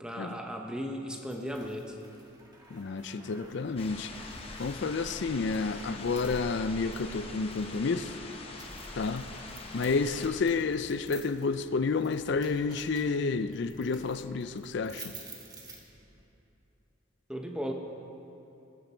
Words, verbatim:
para é. abrir e expandir a mente. Ah, te entendo plenamente. Vamos fazer assim, é, agora meio que eu estou com um compromisso, tá? Mas se você, se você tiver tempo disponível, mais tarde a gente, a gente podia falar sobre isso, o que você acha? Show de bola.